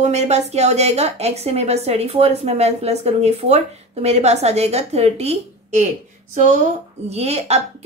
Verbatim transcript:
तो मेरे पास क्या हो जाएगा, x से मेरे पास थर्टी फोर, इसमें मैं प्लस करूंगी फोर, तो मेरे पास आ जाएगा थर्टी एट। सो so, ये अब